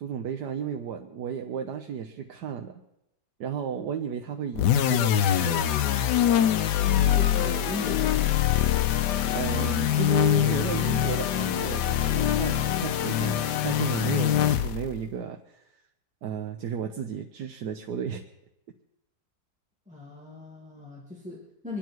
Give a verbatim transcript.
足总杯上，因为我我也我当时也是看了的，然后我以为他会赢，呃，其实我觉得英国的但是我没有没有一个呃，就是我自己支持的球队。啊，就是那你。